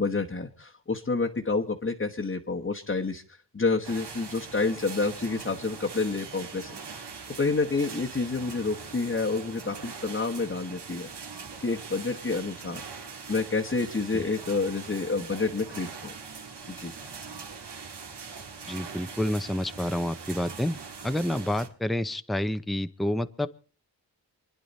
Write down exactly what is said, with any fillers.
Budget है, उसमें मैं टिकाऊ कपड़े कैसे ले पाऊँ और स्टाइलिश जो है उसी जैसे जो स्टाइल चल रहा है उसी के हिसाब से मैं कपड़े ले पाऊँ कैसे? तो कहीं न कहीं ये चीज़ें मुझे रोकती है और मुझे काफ़ी तनाव में डाल देती है कि एक बजट के अनुसार मैं कैसे ये चीज़ें एक अ, जैसे अ, बजट में खरीद पाऊँ? जी। जी, बिल्कुल मैं समझ पा रहा हूँ आपकी बातें। अगर ना बात करें स्टाइल की तो मतलब